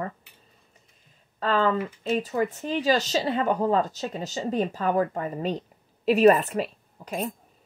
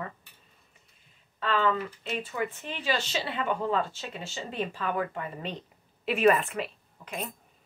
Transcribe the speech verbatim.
Um, a tortilla shouldn't have a whole lot of chicken. It shouldn't be empowered by the meat, if you ask me, okay?